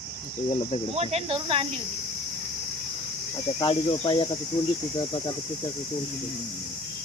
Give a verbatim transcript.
मोठ्याने धरून आणली होती. आता काडी जो पाय एका तोंड दिसत आता त्याच्यात तोंड